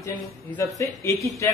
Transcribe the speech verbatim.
हिसाब से एक ही ट्रैक